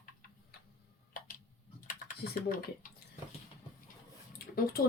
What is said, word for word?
Si c'est bon, ok. On retourne